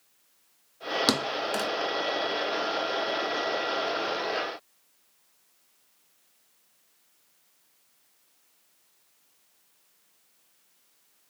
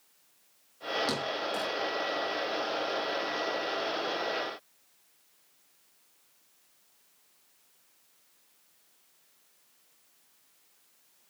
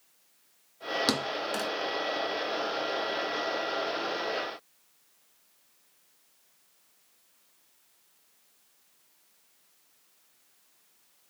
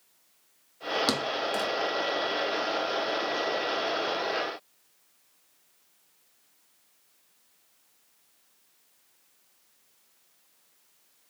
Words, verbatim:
(no speech)